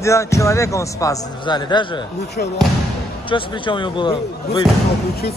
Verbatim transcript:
Человека он спас в зале даже? Ну что, ну? Что с плечом у него было? Выбито.